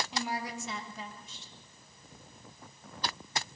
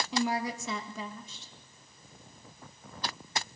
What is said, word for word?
And Margaret sat abashed.